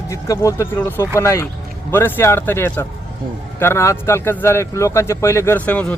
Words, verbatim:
जितकं बोलतो तेवढं सोपं नाही, बरेचसे अडथळे येतात. कारण आजकाल कसं झालंय, लोकांचे पहिले गैरसमज होते.